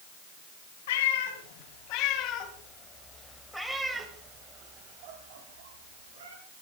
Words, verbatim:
(no speech)